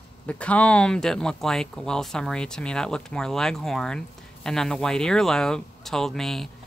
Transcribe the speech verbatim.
The comb didn't look like a Welsummery to me. That looked more Leghorn. And then the white earlobe told me